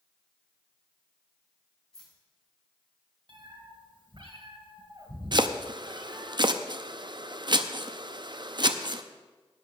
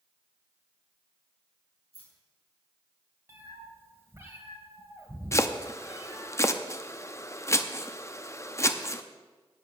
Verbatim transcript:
(no speech)